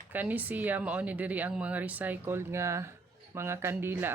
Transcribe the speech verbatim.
Kani siya mao ni diri ang mga recycled nga mga kandila